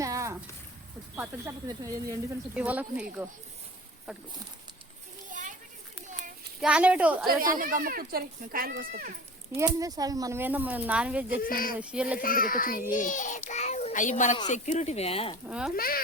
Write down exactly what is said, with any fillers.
పచ్చడి చేప ఎండి ఇవ్వాలకు నీకు పట్టుకు గమ్మ కూర్చొని కాయలు కోసుకొచ్చాం. ఏంది స్వామి మనం ఏమో నాన్ వెజ్ తెచ్చిన చీరలు చిన్న పెట్టొచ్చినాయి అవి మనకు సెక్యూరిటీవే.